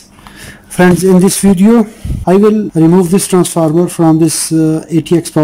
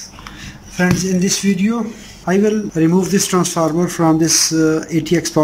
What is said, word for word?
Friends, in this video I will remove this transformer from this uh, A T X power